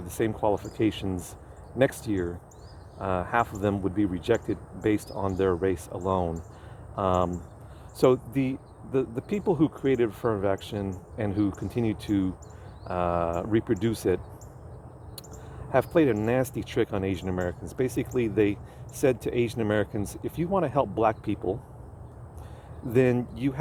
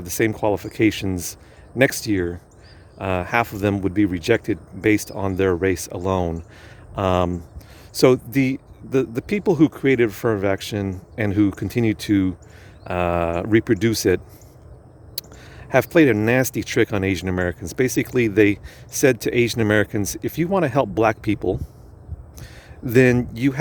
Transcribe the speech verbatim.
the same qualifications next year, uh, half of them would be rejected based on their race alone. Um, so the, the the people who created affirmative action and who continue to uh, reproduce it have played a nasty trick on Asian Americans. Basically, they said to Asian Americans, if you want to help black people, then you